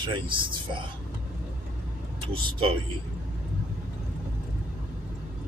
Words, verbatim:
Pierwszeństwa tu stoi.